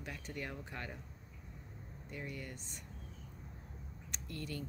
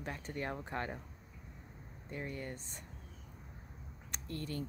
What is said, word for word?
Back to the avocado. There he is, eating